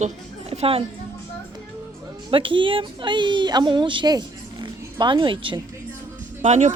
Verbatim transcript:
Efendim. Bakayım. Ay ama o şey. Banyo için. Banyo